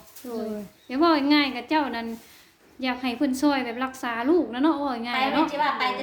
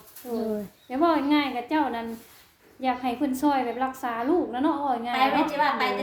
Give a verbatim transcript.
โอ้ยอย่าบอกง่ายๆกับเจ้านั้นอยากให้เพิ่นช่วยแบบรักษาลูกนะเนาะว่าง่ายๆไปแม่สิว่าไป